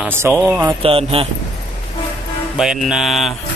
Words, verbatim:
số trên ha bên